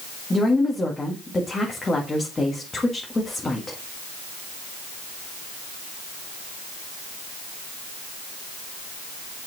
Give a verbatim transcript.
During the mazurka, the tax collector's face twitched with spite.